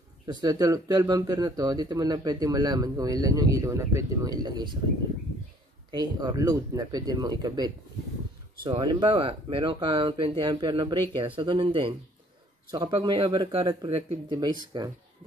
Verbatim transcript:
So sa twelve ampere na to, dito mo na pwede malaman kung ilan yung ilaw na pwede mong ilagay sa kanya. Okay? Or load na pwede mong ikabit. So halimbawa, meron kang twenty ampere na breaker. So ganun din. So kapag may overcurrent protective device ka,